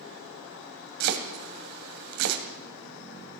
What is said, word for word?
(no speech)